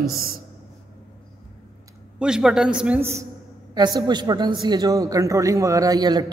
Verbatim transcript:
push buttons means ऐसे push buttons, ये जो कंट्रोलिंग वगैरह या